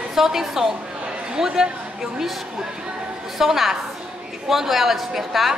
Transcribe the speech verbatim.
O sol tem som, muda, eu me escuto. O sol nasce, e quando ela despertar,